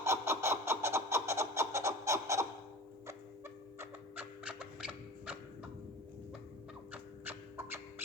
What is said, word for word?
(no speech)